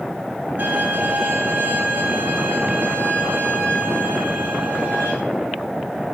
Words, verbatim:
(no speech)